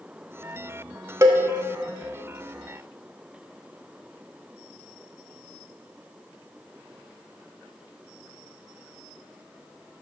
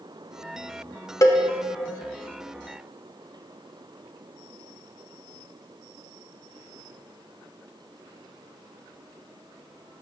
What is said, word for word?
(no speech)